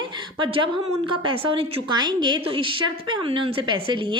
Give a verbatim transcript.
पर जब हम उनका पैसा उन्हें चुकाएंगे तो इस शर्त पे हमने उनसे पैसे लिए